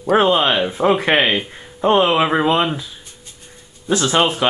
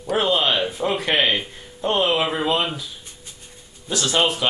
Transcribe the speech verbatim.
We're live. Okay. Hello, everyone. This is Health Class.